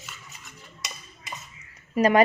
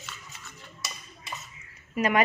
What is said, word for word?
இந்த மாதிரி